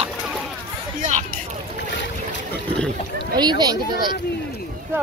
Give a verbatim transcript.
Yuck. What do you think? Is it like...